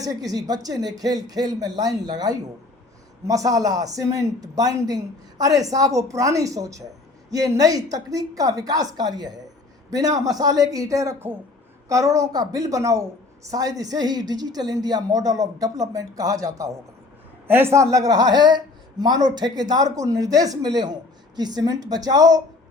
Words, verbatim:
जैसे किसी बच्चे ने खेल खेल में लाइन लगाई हो, मसाला, सीमेंट, बाइंडिंग, अरे साहब वो पुरानी सोच है। ये नई तकनीक का विकास कार्य है। बिना मसाले की ईंटें रखो, करोड़ों का बिल बनाओ, शायद इसे ही digital India model of development कहा जाता होगा। ऐसा लग रहा है मानो ठेकेदार को निर्देश मिले हों कि सीमेंट बचाओ,